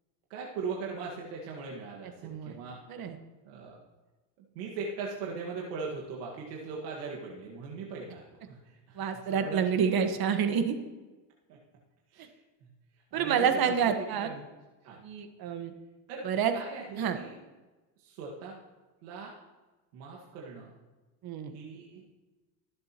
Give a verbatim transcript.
काय पूर्वकर्म असेल त्याच्यामुळे मिळालं असेल त्याच्यामुळे. किंवा खरंय. अ, मीच एकटा स्पर्धेमध्ये पळत होतो. बाकीचेच लोक आजारी पडले म्हणून मी पहिला आलो. असं वासरात कदाचित लंगडी काय शहाणी. बरं आणि मला सांगा त्याच्यापासून आता, एक हां. की अं, तर बऱ्याच काय आहे, हां. की स्वतःला माफ करणं हं. ही